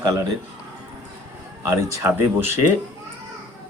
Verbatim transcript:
কালারের। আর এই ছাদে বসে